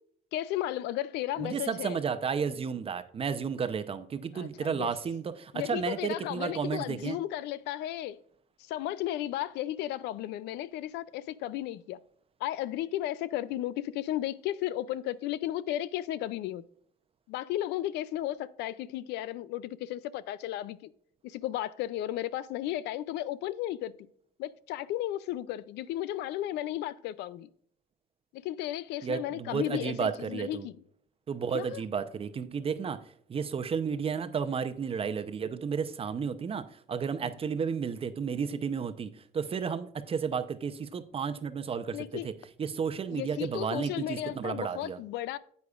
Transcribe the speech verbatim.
कैसे मालूम अगर तेरा मुझे सब मैसेज है? समझ आता है, आई एज्यूम दैट, मैं एज्यूम कर लेता हूँ क्योंकि तू अच्छा तेरा लास्ट यस, सीन तो, अच्छा यही तो मैंने तेरे तेरा कितनी बार प्रॉब्लम है कि तू कमेंट्स देखे हैं। अज्यूम कर लेता है। समझ मेरी बात, यही तेरा प्रॉब्लम है। मैंने तेरे साथ ऐसे कभी नहीं किया। आई अग्री कि मैं ऐसे करती हूँ, नोटिफिकेशन देख के फिर ओपन करती हूँ, लेकिन वो तेरे केस में कभी नहीं होती। बाकी लोगों के केस में हो सकता है कि ठीक है यार, नोटिफिकेशन से पता चला अभी कि, किसी को बात करनी है और मेरे पास नहीं है टाइम, तो मैं ओपन ही नहीं करती। मैं चैट ही नहीं वो शुरू करती, क्योंकि मुझे मालूम है मैं नहीं बात कर पाऊंगी। लेकिन तेरे केस में यार मैंने बहुत कभी भी अजीब ऐसी बात चीज करी है नहीं तू, की। तो बहुत क्या? अजीब बात करी है क्योंकि देखना, ये सोशल मीडिया है ना, तब हमारी इतनी लड़ाई लग रही है। अगर तू मेरे सामने होती ना, अगर हम एक्चुअली में भी मिलते, तो मेरी सिटी में होती, तो फिर हम अच्छे से बात करके इस चीज़ को पाँच मिनट में सॉल्व कर सकते थे। लेकिन ये सोशल मीडिया के यही तो बवाल ने सोशल क्यों चीज़ को मीडिया इतना का बड़ा बढ़ा बहुत दिया। बड़ा